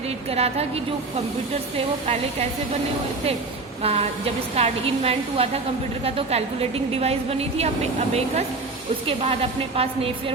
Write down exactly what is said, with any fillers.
Read करा था कि जो कंप्यूटर्स थे वो पहले कैसे बने हुए थे। जब स्टार्ट इन्वेंट हुआ था कंप्यूटर का तो कैलकुलेटिंग डिवाइस बनी थी अबेकस, उसके बाद अपने पास नेपियर